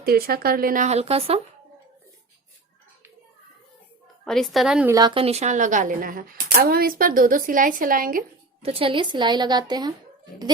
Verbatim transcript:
तिरछा कर लेना है हल्का सा और इस तरह मिलाकर निशान लगा लेना है। अब हम इस पर दो दो सिलाई चलाएंगे। तो चलिए सिलाई लगाते हैं।